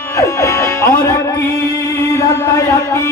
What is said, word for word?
और की